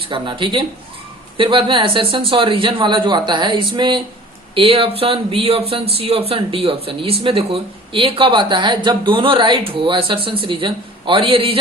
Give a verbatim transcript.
करना, ठीक है। फिर बाद में असर्शंस और रीजन वाला जो आता है, इसमें A option, B option, C option, D option. इसमें देखो ए कब आता है, जब दोनों राइट हो, असर्शंस रीजन, और ये रीजन